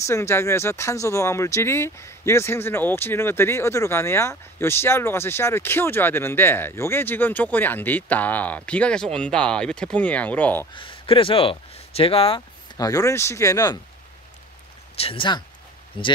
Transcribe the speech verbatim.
활성작용해서 탄소동화 물질이 여기서 생성된 옥신 이런 것들이 어디로 가느냐? 요 씨알로 가서 씨알을 키워줘야 되는데 요게 지금 조건이 안 돼 있다. 비가 계속 온다. 이거 태풍 영향으로. 그래서 제가 요런 시기에는 전상